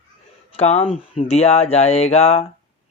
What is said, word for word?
काम दिया जाएगा